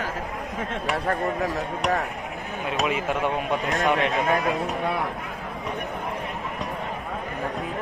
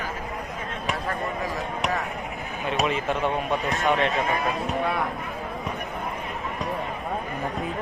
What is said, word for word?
ಮರಿಗಳು ಈ ಥರದ ಒಂಬತ್ತು ಸಾವಿರ ಹೇಳ್ತಾರೆ.